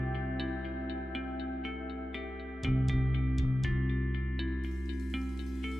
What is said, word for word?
(no speech)